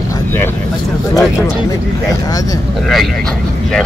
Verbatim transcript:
Left, right, left,